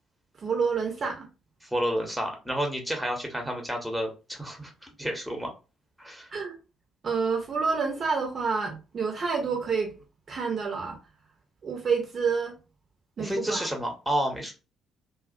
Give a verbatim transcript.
佛罗伦萨。佛罗伦萨，然后你这还要去看他们家族的别墅吗？呃，佛罗伦萨的话有太多可以看的了，乌菲兹美术馆。乌菲兹是什么？哦，美术